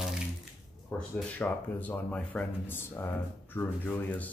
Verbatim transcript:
Um, of course, this shop is on my friends uh, Drew and Julia's